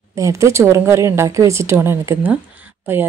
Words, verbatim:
നേരത്തെ ചോറും കറിയും ഉണ്ടാക്കി വെച്ചിട്ട് വേണം എനിക്കിന്ന്. അപ്പോൾ